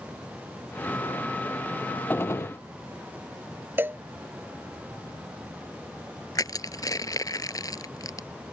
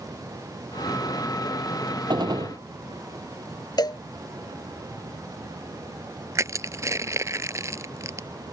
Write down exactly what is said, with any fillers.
(no speech)